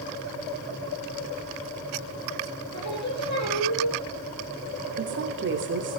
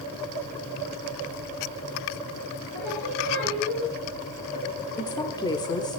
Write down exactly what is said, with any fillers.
In some places,